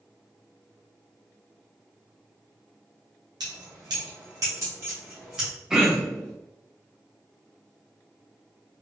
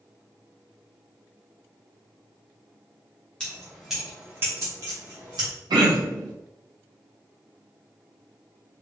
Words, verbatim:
(no speech)